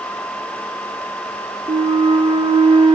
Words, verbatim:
(no speech)